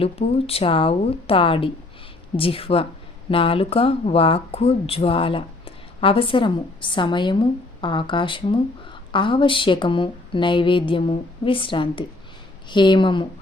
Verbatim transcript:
నలుపు చావు తాడి, జిహ్వ నాలుక వాక్కు జ్వాల, అవసరము సమయము ఆకాశము, ఆవశ్యకము నైవేద్యము విశ్రాంతి, హేమము